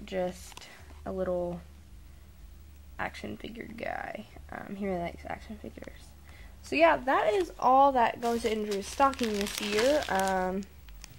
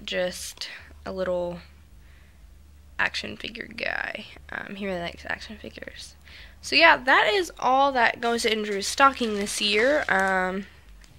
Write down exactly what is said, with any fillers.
just a little action figure guy. Um, he really likes action figures. So yeah, that is all that goes into Drew's stocking this year. Um,